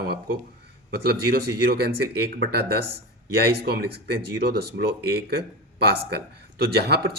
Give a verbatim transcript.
हूँ आपको, मतलब जीरो से जीरो कैंसिल, एक बटा दस, या इसको हम लिख सकते हैं जीरो दशमलव एक पास्कल। तो जहां पर